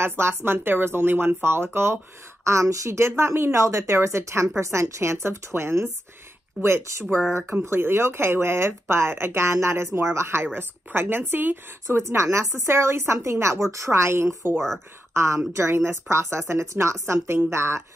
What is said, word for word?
as last month there was only one follicle. Um, she did let me know that there was a ten percent chance of twins, which we're completely okay with. But again, that is more of a high-risk pregnancy. So it's not necessarily something that we're trying for um, during this process. And it's not something that